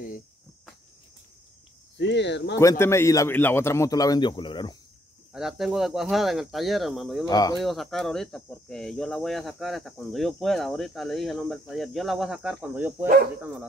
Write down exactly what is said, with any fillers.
Sí, sí, hermano. Cuénteme, la... ¿y la, la otra moto la vendió, culebrero? La tengo de cuajada en el taller, hermano. Yo no ah. la he podido sacar ahorita porque yo la voy a sacar hasta cuando yo pueda. Ahorita le dije al hombre del taller, yo la voy a sacar cuando yo pueda. Ahorita no la